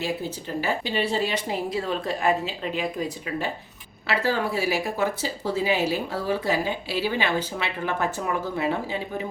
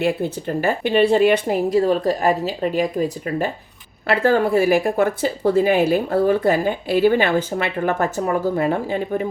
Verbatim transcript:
റെഡിയാക്കി വെച്ചിട്ടുണ്ട്. പിന്നെ ഒരു ചെറിയ കഷ്ണം ഇഞ്ചി ഇതുപോലെ അരിഞ്ഞ് റെഡിയാക്കി വെച്ചിട്ടുണ്ട്. അടുത്ത നമുക്കിതിലേക്ക് കുറച്ച് പുതിന ഇലയും അതുപോലെ തന്നെ എരിവിന് ആവശ്യമായിട്ടുള്ള പച്ചമുളകും വേണം. ഞാനിപ്പോൾ ഒരു